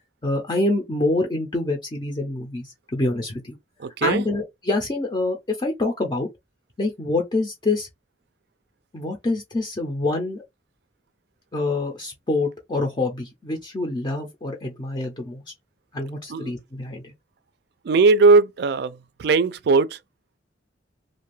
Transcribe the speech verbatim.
Uh, I am more into web series and movies, to be honest with you. And Okay. uh, Yasin, uh, if I talk about like what is this, what is this one uh, sport or hobby which you love or admire the most, and what's the Mm, reason behind it? Me, dude, uh, playing sports.